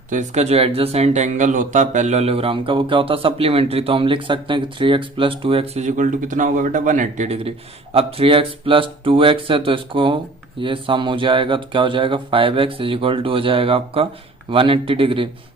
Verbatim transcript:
तो इसका जो एडजेसेंट एंगल होता है पैरेललोग्राम का वो क्या होता है, सप्लीमेंट्री। तो हम लिख सकते हैं कि three x plus two x is equal to कितना होगा बेटा, वन एट्टी डिग्री। अब three x plus two x है तो इसको ये सम हो जाएगा तो क्या हो जाएगा, five x is equal to हो जाएगा आपका वन एट्टी डिग्री।